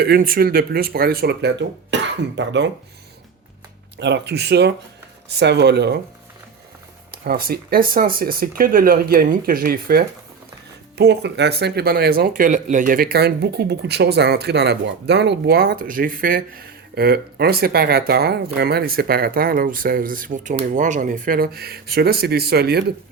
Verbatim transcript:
Une tuile de plus pour aller sur le plateau. Pardon. Alors tout ça, ça va là. Alors c'est essentiel, c'est que de l'origami que j'ai fait pour la simple et bonne raison que là, il y avait quand même beaucoup, beaucoup de choses à entrer dans la boîte. Dans l'autre boîte, j'ai fait euh, un séparateur, vraiment les séparateurs, là, vous savez, si vous retournez voir, j'en ai fait là. Ceux-là, c'est des solides.